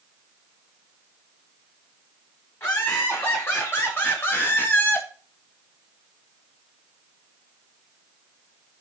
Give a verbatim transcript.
(no speech)